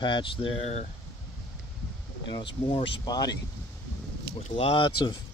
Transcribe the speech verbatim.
patch there. You know, it's more spotty with lots of